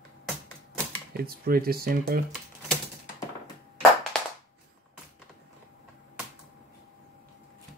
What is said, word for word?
It's pretty simple.